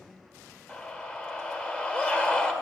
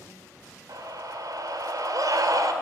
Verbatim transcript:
(no speech)